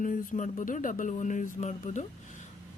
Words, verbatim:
Use ಮಾಡ್ಬೋದು, double ಓನು use ಮಾಡ್ಬೋದು.